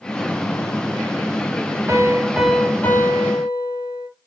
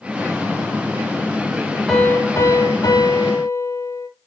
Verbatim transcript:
(no speech)